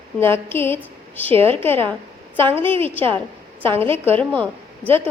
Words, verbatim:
नक्कीच शेअर करा. चांगले विचार, चांगले कर्म जर